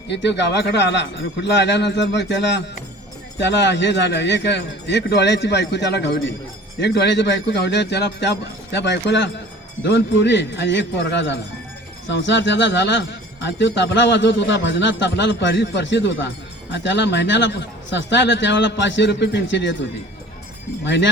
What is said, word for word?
की तो गावाकडे आला आणि कुठला आल्यानंतर मग त्याला त्याला हे झालं, एक एक डोळ्याची बायको त्याला घावली. एक डोळ्याची बायको घावल्यावर त्याला त्या त्या बायकोला दोन पुरी आणि एक पोरगा झाला. संसार त्याचा झाला आणि तो तबला वाजवत होता, भजनात तबलाला परि परिचित होता आणि त्याला महिन्याला सस्ता आला त्यावेळेला पाचशे रुपये पेन्शन येत होती महिन्या